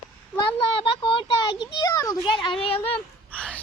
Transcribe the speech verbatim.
Vallahi bak orada gidiyor. Gel arayalım.